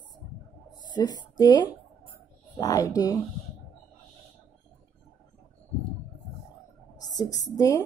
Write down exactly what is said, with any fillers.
fifth day, Friday. Sixth day,